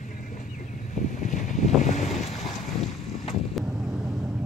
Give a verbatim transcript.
(no speech)